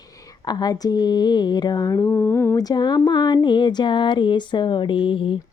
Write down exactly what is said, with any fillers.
આજે રણુજામાને જ્યારે સડે